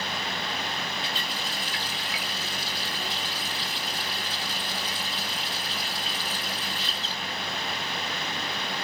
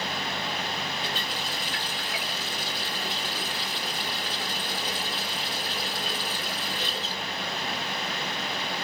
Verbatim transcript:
(no speech)